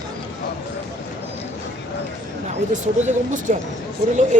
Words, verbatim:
না ওই যে ছোটো যে গম্বুজটা ওটা হলো